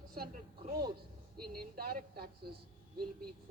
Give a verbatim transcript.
six hundred crores in indirect taxes will be